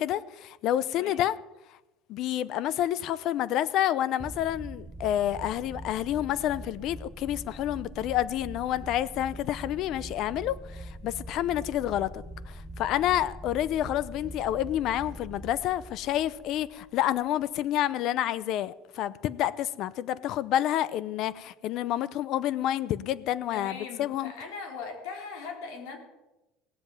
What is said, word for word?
ايه ده؟ لو السن ده بيبقى مثلا يصحوا في المدرسة وانا مثلا آه، اهلي اهليهم مثلا في البيت، اوكي بيسمحوا لهم بالطريقة دي، ان هو انت عايز تعمل كده يا حبيبي ماشي اعمله، بس تحمل نتيجة غلطك. فانا اوريدي خلاص بنتي او ابني معاهم في المدرسة، فشايف ايه، لا انا ماما بتسيبني اعمل اللي انا عايزاه، فبتبدأ تسمع، بتبدأ بتاخد بالها ان ان مامتهم اوبن مايندد جدا تمام. وبتسيبهم. فانا وقتها هبدا ان انا